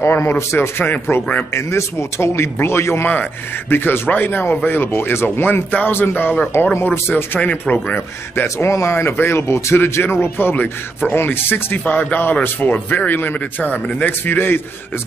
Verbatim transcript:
automotive sales training program, and this will totally blow your mind, because right now available is a one thousand dollar automotive sales training program that's online, available to the general public for only sixty-five dollars for a very limited time. In the next few days, it's